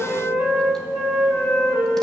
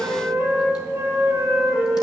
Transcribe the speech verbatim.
(no speech)